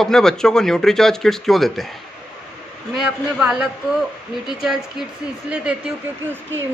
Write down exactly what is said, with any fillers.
अपने बच्चों को न्यूट्रीचार्ज किट्स क्यों देते हैं? मैं अपने बालक को न्यूट्रीचार्ज किट्स इसलिए देती हूँ क्योंकि उसकी